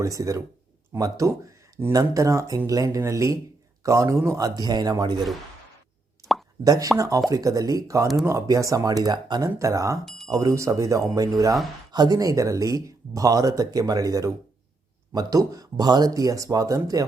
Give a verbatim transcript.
ಗೊಳಿಸಿದರು ಮತ್ತು ನಂತರ ಇಂಗ್ಲೆಂಡಿನಲ್ಲಿ ಕಾನೂನು ಅಧ್ಯಯನ ಮಾಡಿದರು. ದಕ್ಷಿಣ ಆಫ್ರಿಕಾದಲ್ಲಿ ಕಾನೂನು ಅಭ್ಯಾಸ ಮಾಡಿದ ಅನಂತರ ಅವರು ಸಾವಿರದ ಒಂಬೈನೂರ ಹದಿನೈದರಲ್ಲಿ ಭಾರತಕ್ಕೆ ಮರಳಿದರು ಮತ್ತು ಭಾರತೀಯ ಸ್ವಾತಂತ್ರ್ಯ